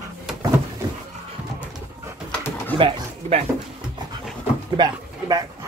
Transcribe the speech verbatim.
Get back. Get back. Get back. Get back.